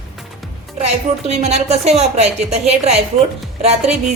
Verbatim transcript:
dry fruit तुम्ही म्हणाल कसे वापरायचे, तर हे ड्रायफ्रूट रात्री भिज